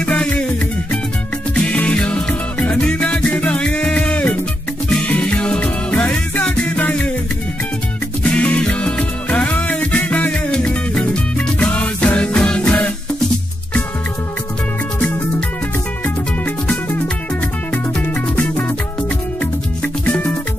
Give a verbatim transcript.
(no speech)